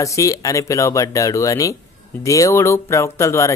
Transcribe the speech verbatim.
అని పిలువబడ్డాడు అని దేవుడు ప్రవక్తల ద్వారా